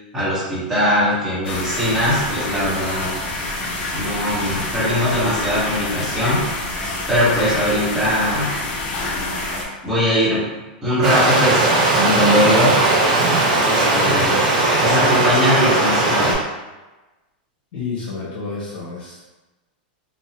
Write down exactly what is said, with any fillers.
al hospital, que medicinas, que claro, no, no perdimos demasiada comunicación, pero pues ahorita voy a ir un rato pues cuando llego, este, pues acompañarlos más que nada. Y sobre todo eso es